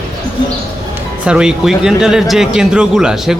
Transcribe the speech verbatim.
sir ওই quick রেন্টালের যে কেন্দ্রগুলা সেগুলো